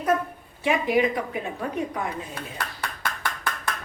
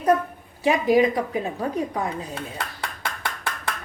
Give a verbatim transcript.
Cup या डेढ़ cup के लगभग ये काढ़ा है मेरा।